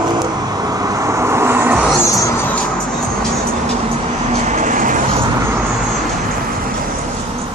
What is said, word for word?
(no speech)